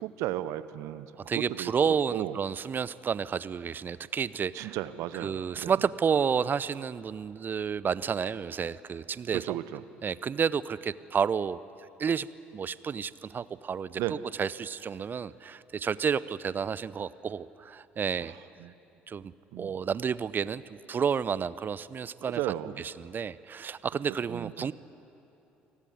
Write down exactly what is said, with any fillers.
푹 자요 와이프는. 그래서 아 되게 그것도 되게 부러운 부럽고. 그런 수면 습관을 가지고 계시네요. 특히 이제 진짜요. 맞아요. 그 네. 스마트폰 하시는 분들 많잖아요 요새 그 그렇죠, 침대에서. 그렇죠. 예 근데도 그렇게 바로 일이십 뭐 십 분, 이십 분 하고 바로 이제 끄고 네. 잘 수 있을 정도면 되게 절제력도 대단하신 것 같고 예 좀 뭐 남들이 보기에는 좀 부러울 만한 그런 수면 습관을 가지고 맞아요. 계시는데 아 근데 그리고 음. 궁